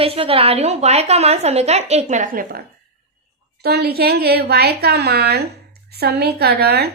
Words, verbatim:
Page पे करा रही हूँ y का मान समीकरण एक में रखने पर। तो हम लिखेंगे y का मान समीकरण